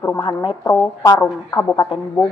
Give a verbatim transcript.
Perumahan Metro Parung, Kabupaten Bogor.